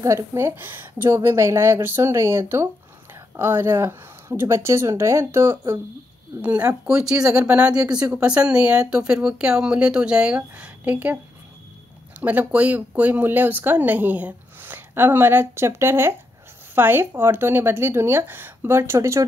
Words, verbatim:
घर में जो भी महिलाएं अगर सुन रही हैं तो, और जो बच्चे सुन रहे हैं तो, आप कोई चीज़ अगर बना दिया किसी को पसंद नहीं आए तो फिर वो क्या मूल्य तो हो जाएगा, ठीक है, मतलब कोई कोई मूल्य उसका नहीं है। अब हमारा चैप्टर है फाइव, औरतों ने बदली दुनिया। बहुत छोटे छोटे